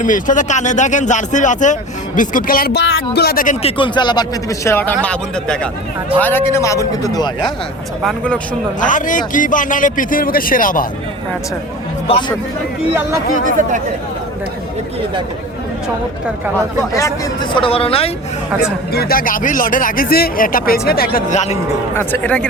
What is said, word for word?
সাথে কানে দেখেন জার্সি আছে বিস্কুট কালার বাঘগুলা দেখেন কি কোন চালাবার পৃথিবীর সেরাটার মা বোনদের দেখা ভাইরা কিনে মা বোন কিন্তু দোয়াই হ্যাঁ আচ্ছা বানগুলো সুন্দর আরে কি বানালে পৃথিবীর বুকে সেরা বান আচ্ছা কি আল্লাহ কি দিতে দেখেন দেখেন কি দেখেন চমৎকার কালার কিন্তু এক ইঞ্চি ছোট বড় নাই আচ্ছা দুইটা গাভী লটে রাখিছি একটা প্রেগন্যান্ট একটা রানিং আচ্ছা এটা কি